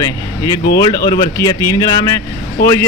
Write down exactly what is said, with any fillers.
ये गोल्ड और वर्किया तीन ग्राम है और ये